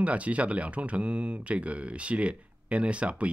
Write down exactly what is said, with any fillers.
达旗下的两冲程这个系列 N S R 不一样。